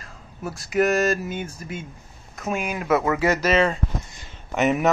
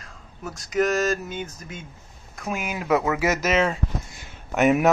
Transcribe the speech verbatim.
Looks good, needs to be cleaned, but we're good there. I am not